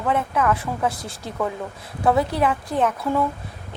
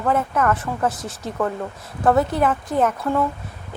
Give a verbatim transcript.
আবার একটা আশঙ্কার সৃষ্টি করলো। তবে কি রাত্রি এখনও